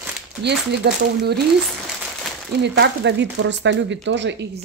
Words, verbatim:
Если готовлю рис или так, Давид просто любит тоже их